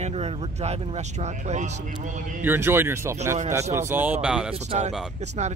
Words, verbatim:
Or a drive-in restaurant place. You're enjoying yourself, and that's, that's what it's all about. That's what it's all about. It's not